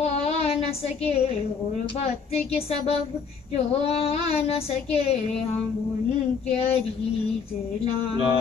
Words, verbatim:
आ न सके गुर्बत के सबब, जो आ न सके हम उनके अरीज ना।